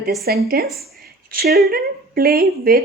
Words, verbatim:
this sentence, children play with